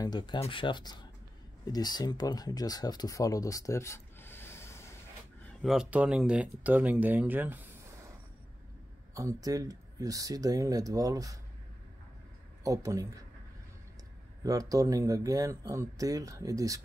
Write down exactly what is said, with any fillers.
The camshaft, it is simple, you just have to follow the steps. You are turning the turning the engine until you see the inlet valve opening. You are turning again until it is